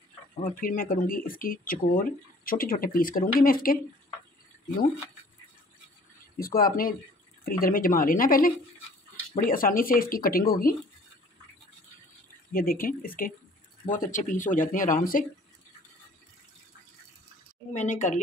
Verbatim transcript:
और फिर मैं करूँगी इसकी चकोर, छोटे छोटे पीस करूँगी मैं इसके, यूँ। इसको आपने फ्रीज़र में जमा लेना है पहले, बड़ी आसानी से इसकी कटिंग होगी। ये देखें, इसके बहुत अच्छे पीस हो जाते हैं आराम से। मैंने कर लिया।